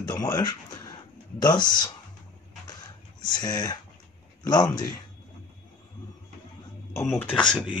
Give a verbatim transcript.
الضمائر. does the laundry. أمه بتغسل إيه؟